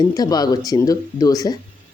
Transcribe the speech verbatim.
ఎంత బాగా వచ్చిందో దోశ.